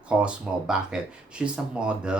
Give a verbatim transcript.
Cosmo. Bakit? She's a model.